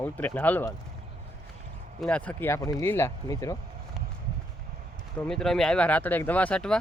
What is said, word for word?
ઉતરે ને હાલવાનું એના થકી આપણી લીલા મિત્રો. તો મિત્રો અમે આવ્યા રાત્રે એક દવા છાંટવા